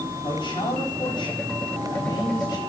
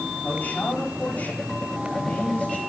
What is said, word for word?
a child of fortune, a painted